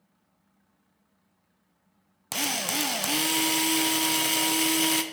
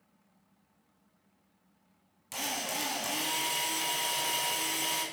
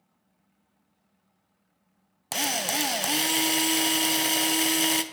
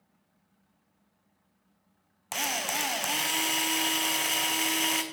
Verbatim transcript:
(no speech)